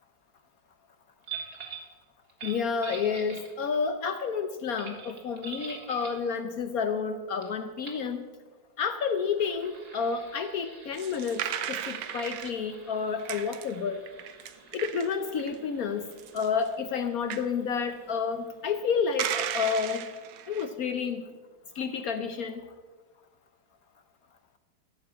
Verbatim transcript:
Yeah, yes. Uh, afternoon slump. Uh, for me, uh, lunch is around uh, one p m. After eating, uh, I take ten minutes to sit quietly or uh, walk a bit. It prevents sleepiness. Uh, if I am not doing that, uh, I feel like uh, I was really sleepy condition.